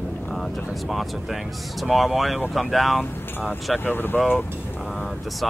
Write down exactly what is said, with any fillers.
uh, different sponsor things. Tomorrow morning we'll come down, uh, check over the boat, uh, decide